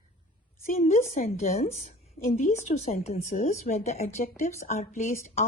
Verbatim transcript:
See, in this sentence, in these two sentences where the adjectives are placed